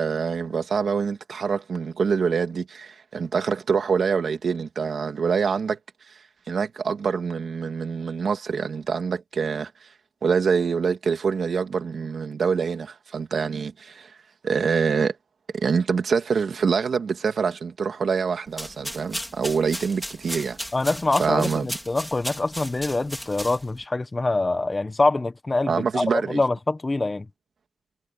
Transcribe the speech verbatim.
هيبقى صعب أوي إن أنت تتحرك من كل الولايات دي. يعني أنت آخرك تروح ولاية ولايتين. أنت الولاية عندك هناك أكبر من من من من مصر. يعني أنت عندك آه، ولاية زي ولاية كاليفورنيا دي أكبر من من دولة هنا. فأنت يعني آه، يعني أنت بتسافر في الأغلب، بتسافر عشان تروح ولاية واحدة مثلا، فاهم؟ أو ولايتين بالكتير يعني. اه انا اسمع اصلا بس ان فما التنقل هناك اصلا بين الولايات بالطيارات، مفيش حاجه اسمها يعني صعب انك تتنقل آه، مفيش بالعربيات الا بري. مسافات طويله يعني.